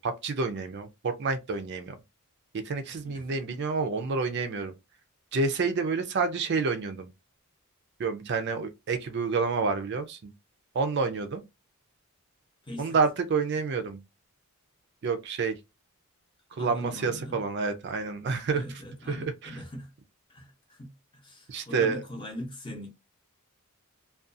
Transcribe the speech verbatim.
P U B G de oynayamıyorum. Fortnite de oynayamıyorum. Yeteneksiz miyim neyim bilmiyorum ama onları oynayamıyorum. C S'yi de böyle sadece şeyle oynuyordum. Biliyorum, bir tane ek bir uygulama var biliyor musun? Onunla oynuyordum. Onu da artık oynayamıyorum. Yok şey kullanması Anladım, yasak değil mi? olan, evet aynen. Evet, evet, aynen. İşte Oradaki kolaylık senin.